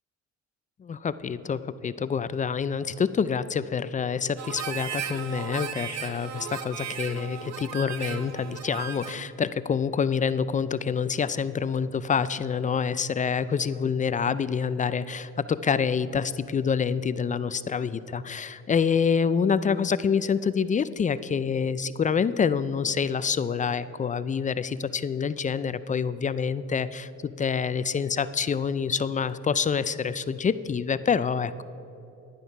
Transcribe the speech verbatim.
Ho capito, ho capito. Guarda, innanzitutto grazie per esserti sfogata con me, per questa cosa che che ti tormenta, diciamo, perché comunque mi rendo conto che non sia sempre molto facile, no, essere così vulnerabili, andare a toccare i tasti più dolenti della nostra vita. E un'altra cosa che mi sento di dirti è che sicuramente non non sei la sola, ecco, a vivere situazioni del genere, poi ovviamente tutte le sensazioni, insomma, possono essere soggettive, però ecco